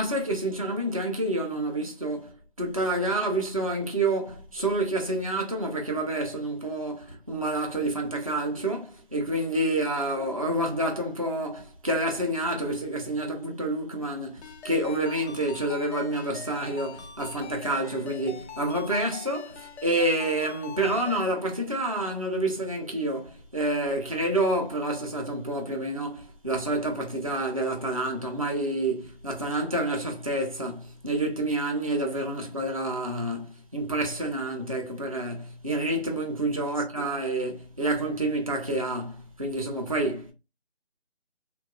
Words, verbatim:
Sai che sinceramente anche io non ho visto tutta la gara, ho visto anch'io solo chi ha segnato, ma perché vabbè sono un po' un malato di fantacalcio e quindi uh, ho guardato un po' chi aveva segnato, visto che ha segnato appunto Lookman, che ovviamente ce l'aveva il mio avversario al fantacalcio, quindi avrò perso. E, però no, la partita non l'ho vista neanch'io, eh, credo però sia stata un po' più o meno la solita partita dell'Atalanta. Ormai l'Atalanta è una certezza, negli ultimi anni è davvero una squadra impressionante, ecco, per il ritmo in cui gioca e, e la continuità che ha, quindi insomma poi